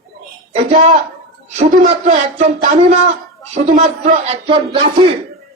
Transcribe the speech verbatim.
এটা শুধুমাত্র একজন তামিমা, শুধুমাত্র একজন নাসির